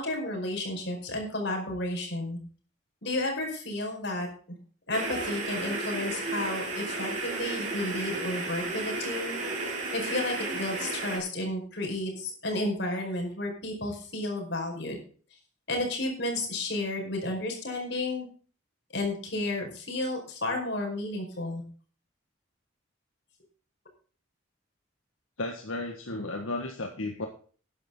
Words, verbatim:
Long-term relationships and collaboration, do you ever feel that empathy can influence how effectively you lead or work with a team? I feel like it builds trust and creates an environment where people feel valued, and achievements shared with understanding and care feel far more meaningful. That's very true. I've noticed that people